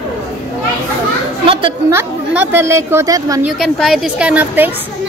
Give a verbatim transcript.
Not the, not not the Lego that one. You can buy this kind of things.